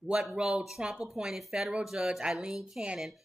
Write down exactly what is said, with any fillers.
what role Trump appointed federal judge Eileen Cannon